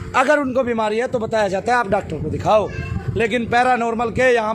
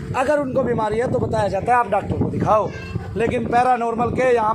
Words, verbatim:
अगर उनको बीमारी है तो बताया जाता है आप डॉक्टर को दिखाओ, लेकिन पैरानॉर्मल के यहाँ